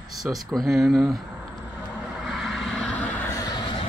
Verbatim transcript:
Susquehanna.